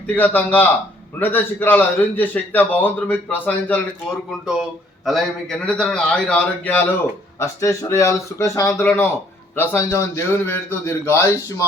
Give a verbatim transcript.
వ్యక్తిగతంగా ఉన్నత శిఖరాలు అధిరోహించే శక్తి ఆ భగవంతుడు మీకు ప్రసాదించాలని కోరుకుంటూ, అలాగే మీకు ఎన్నటి తరగతి ఆయుర ఆరోగ్యాలు, అష్టైశ్వర్యాలు, సుఖశాంతులను ప్రసాదించమని దేవుని వేడుతూ దీర్ఘాయుష్మా